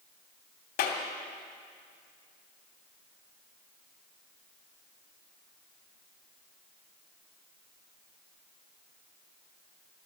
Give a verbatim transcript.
(no speech)